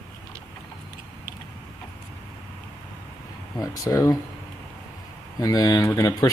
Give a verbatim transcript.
like so. And then we're going to push